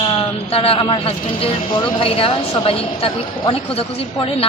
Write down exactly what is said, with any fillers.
তারা আমার হাজব্যান্ডের বড় ভাইরা সবাই তাকে অনেক খোঁজাখুঁজির পরে না